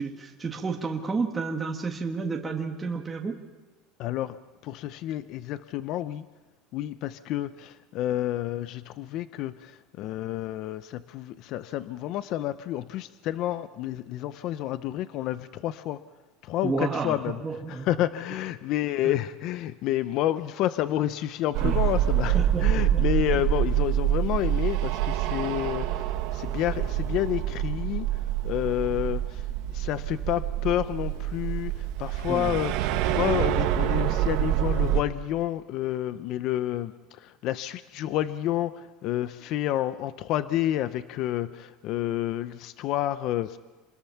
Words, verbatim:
Tu, tu trouves ton compte dans, dans ce film-là de Paddington au Pérou? Alors, pour ce film exactement, oui. Oui, parce que euh, j'ai trouvé que euh, ça pouvait, ça, ça- vraiment ça m'a plu. En plus, tellement les, les enfants ils ont adoré qu'on l'a vu trois fois, trois ou quatre fois même. Waouh! Mais, mais moi, une fois, ça m'aurait suffi amplement, hein, ça m'a- Mais euh, bon, ils ont, ils ont vraiment aimé parce que c'est, c'est bien, c'est bien écrit. euh, Ça fait pas peur non plus. Parfois, euh, tu vois, on est, on est aussi allé voir le Roi Lion, euh, mais le, la suite du Roi Lion euh, fait en, en trois D avec euh, euh, l'histoire. euh,